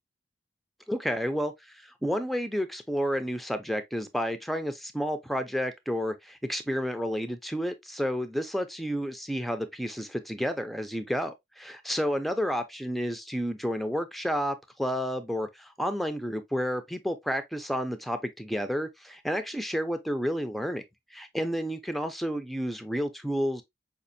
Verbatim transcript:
Okay, well, one way to explore a new subject is by trying a small project or experiment related to it. So, this lets you see how the pieces fit together as you go. So, another option is to join a workshop, club, or online group where people practice on the topic together and actually share what they're really learning. And then you can also use real tools